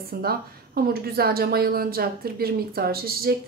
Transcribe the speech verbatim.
hamur güzelce mayalanacaktır. Bir miktar şişecektir.